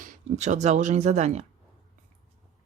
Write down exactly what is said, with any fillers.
czy od założeń zadania.